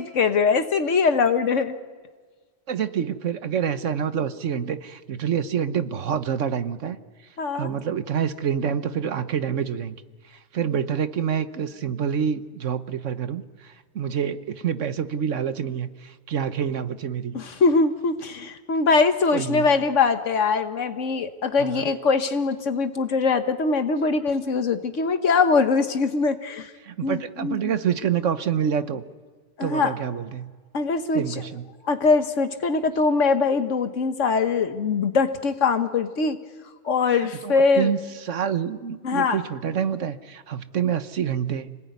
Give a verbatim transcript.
कर रहे हो, ऐसे नहीं अलाउड है। अच्छा ठीक है, फिर अगर ऐसा है ना, मतलब अस्सी घंटे, लिटरली अस्सी घंटे बहुत ज्यादा टाइम होता है। अ, हाँ। मतलब इतना स्क्रीन टाइम तो फिर आंखें डैमेज हो जाएंगी। फिर बेटर है कि मैं एक सिंपल ही जॉब प्रिफर करूं। मुझे इतने पैसों की भी लालच नहीं है कि आंखें ही ना बचे मेरी। भाई तो सोचने ये, वाली बात है यार। मैं भी अगर ये हाँ, क्वेश्चन मुझसे कोई पूछा जाता तो मैं भी बड़ी कंफ्यूज होती कि मैं क्या बोलूँ इस चीज में। बट बट अगर स्विच करने का ऑप्शन मिल जाए तो तो हाँ, बताओ क्या बोलते हैं। अगर सेम स्विच क्वेश्चन। अगर स्विच करने का तो मैं भाई दो तीन साल डट के काम करती और दो फिर तीन साल ये कोई हाँ। छोटा टाइम होता है? हफ्ते में अस्सी घंटे।